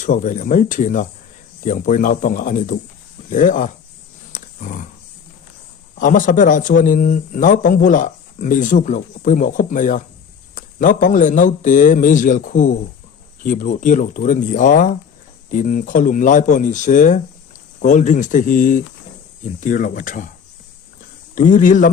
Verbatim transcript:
ช่วงเวลาไม่ทีนะเตียงปอยนักปังอันนี้ดูเลยอ่ะอามาสับเบราชวนินนักปังบุละไม่ซุกหรอกปอยหมอกคบไม่ยานักปังเลยนักเตะไม่เจลคู่ฮีบลูที่เราตัวนี้อ่ะดินคอลุมไล่ปอนิเซ่โกลดิ้งสเตฮีอินทีร์ลาวชาตุยรีล